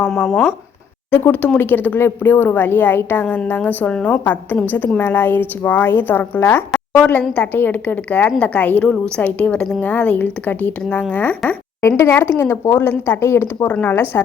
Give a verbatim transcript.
ஆமாவும் அது கொடுத்து முடிக்கிறதுக்குள்ளே எப்படியோ ஒரு வழி ஆயிட்டாங்கன்னு தாங்க சொல்லணும். பத்து நிமிஷத்துக்கு மேலே ஆயிடுச்சு, வாயே திறக்கல. டோர்லேருந்து தட்டையை எடுக்க எடுக்க இந்த கயிறும் லூஸ் ஆகிட்டே வருதுங்க. அதை இழுத்து கட்டிகிட்டு இருந்தாங்க. ரெண்டு நேரத்துக்கு இந்த போர்லேருந்து தட்டையை எடுத்து போகிறதுனால